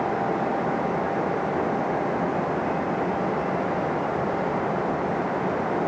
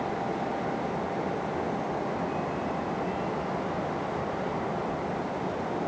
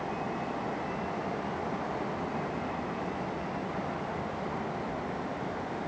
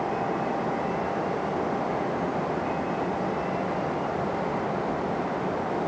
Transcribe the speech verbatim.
(no speech)